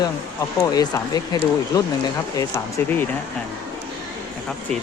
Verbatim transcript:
เรื่อง Oppo เอ สาม เอ็กซ์ ให้ดูอีกรุ่นหนึ่งนะครับ เอ สาม Series นะฮะนะครับสี